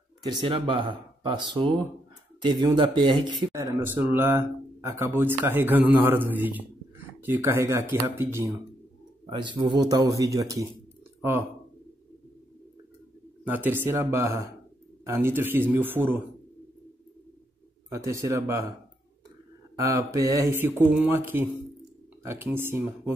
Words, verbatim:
Terceira barra, passou. Teve um da P R que ficou. Era, meu celular acabou descarregando na hora do vídeo. Tive que carregar aqui rapidinho. Mas vou voltar o vídeo aqui. Ó. Na terceira barra, a Nitro X mil furou. Na terceira barra. A P R ficou um aqui. Aqui em cima. Vou